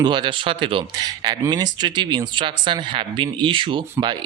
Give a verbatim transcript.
দু হাজার সতেরো administrative instruction have been issue by